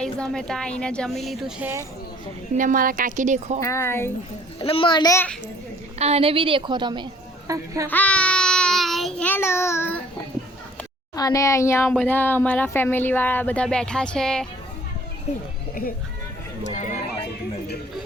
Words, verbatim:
અમે તો આઈને જમી લીધું છે ને મારા કાકી દેખો હાય અને મને આને બી દેખો તમે હાય હેલો અને અહીંયા બધા અમારા ફેમિલી વાળા બધા બેઠા છે